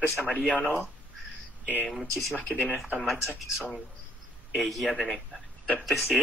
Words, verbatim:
se llamaría o no, eh, muchísimas que tienen estas manchas que son eh, guías de néctar. Esta especie